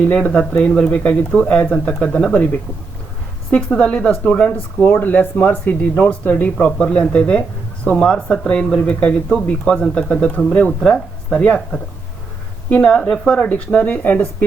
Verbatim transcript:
Delayed ಹತ್ರ ಏನು ಬರಬೇಕಾಗಿತ್ತು ಆ್ಯಸ್ ಅಂತಕ್ಕದ್ದನ್ನು ಬರೀಬೇಕು. ಸಿಕ್ಸ್ತ್ದಲ್ಲಿ the student scored less marks he did not study properly ಅಂತ ಇದೆ. ಸೊ ಮಾರ್ಕ್ಸ್ ಹತ್ರ ಏನು ಬರಬೇಕಾಗಿತ್ತು ಬಿಕಾಸ್ ಅಂತಕ್ಕಂಥ ತುಂಬರೆ ಉತ್ತರ ಸರಿ ಆಗ್ತದೆ. ಇನ್ನು refer a dictionary and speak